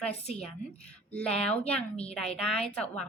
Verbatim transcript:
เกษียณแล้วยังมีรายได้จะวาง